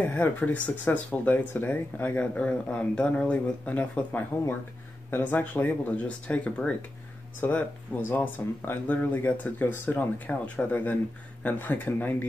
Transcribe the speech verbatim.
I had a pretty successful day today. I got um, done early with enough with my homework that I was actually able to just take a break. So that was awesome. I literally got to go sit on the couch rather than at like a ninety